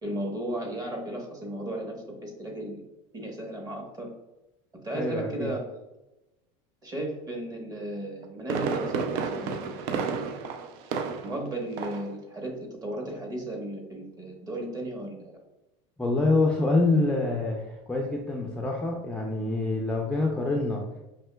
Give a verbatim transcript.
في الموضوع، يعرف يلخص الموضوع لنفسه بحيث تلاقي الدنيا سهلة معاه أكتر. كنت عايز ايوه أسألك كده، اكيد. أنت شايف إن ال- المناهج الدراسية مواكبة الحاجات التطورات الحديثة اللي في الدول التانية ولا لأ؟ والله هو سؤال آه، كويس جدا بصراحة. يعني لو جينا قارنا